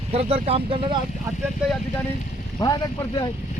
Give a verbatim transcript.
खरं तर काम करणारा अत्यंत या ठिकाणी भयानक परिस्थिती आहे.